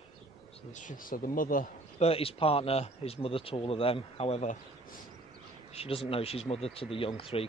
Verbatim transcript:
So, it's just, so the mother, Bertie's partner is mother to all of them. However, she doesn't know she's mother to the young three